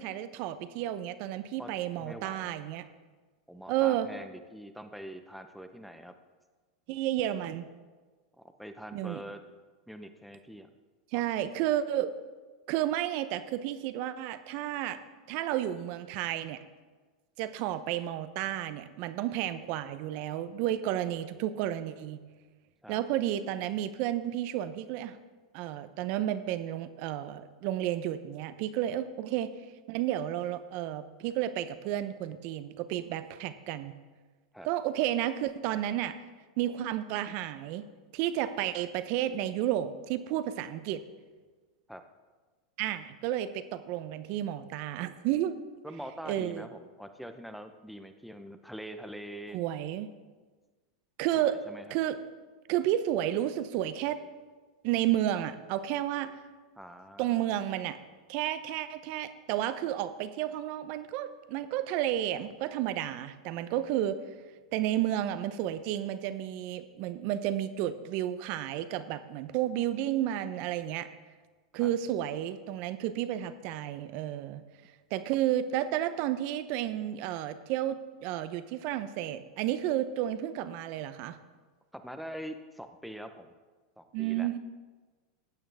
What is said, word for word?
ไทยแล้วจะถอไปเที่ยวอย่างเงี้ยตอนนั้นพี่ไปมอลตาไม่ไหวอย่างเงี้ยผมเมาเออตาแพงดิพี่ต้องไปทรานสเฟอร์ที่ไหนครับที่เยอรมันอ๋อไปทรานสมิวนิก เฟอร์มิวนิกใช่ไหมพี่อ่ะใช่คือคือไม่ไงแต่คือพี่คิดว่าถ้าถ้าเราอยู่เมืองไทยเนี่ยจะถ่อไปมอลตาเนี่ยมันต้องแพงกว่าอยู่แล้วด้วยกรณีทุกๆกรณีใช่แล้วพอดีตอนนั้นมีเพื่อนพี่ชวนพี่ก็เลยอ่ะเอ่อตอนนั้นมันเป็นโรงเอ่อโรงเรียนหยุดเนี้ยพี่ก็เลยเออโอเคงั้นเดี๋ยวเราเออพี่ก็เลยไปกับเพื่อนคนจีนก็ไปแบ็คแพ็คกันครับก็โอเคนะคือตอนนั้นน่ะมีความกระหายที่จะไปประเทศในยุโรปที่พูดภาษาอังกฤษ ครับอ่ะก็เลยไปตกลงกันที่มอลตา แล้วมอลตา เอดีไหมครับผมอพอเที่ยวที่นั่นแล้วดีไหมพี่มันทะเลทะเลสวยคือสวยใช่ไหมครับคือคือพี่สวยรู้สึกสวยแค่ในเมืองอ่ะเอาแค่ว่าอ่ตรงาเมืองมันอ่ะแค่แค่แค่แต่ว่าคือออกไปเที่ยวข้างนอกมันก็มันก็ทะเลอะมันก็ธรรมดาแต่มันก็คือแต่ในเมืองอ่ะมันสวยจริงมันจะมีมันมันจะมีจุดวิวขายกับแบบเหมือนพวกบิลดิ้งมันอะไรเงี้ยคือครับสวยตรงนั้นคือพี่ประทับใจเออ แต่คือแล้วแต่ละตอนที่ตัวเองเอ่อเที่ยวเอ่ออยู่ที่ฝรั่งเศสอันนี้คือตัวเองเพิ่งกลับมาเลยเหรอคะกลับมาได้สองปีแล้วผมสองอืปีแล้วม